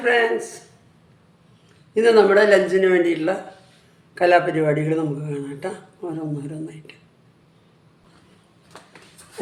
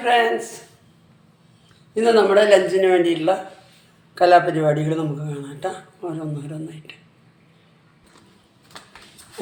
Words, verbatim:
Friends, ഇന്ന് നമ്മുടെ ലഞ്ചിന് വേണ്ടിയിട്ടുള്ള കലാപരിപാടികൾ നമുക്ക് കാണാം കേട്ടോ, ഓരോന്നോരോന്നായിട്ട്.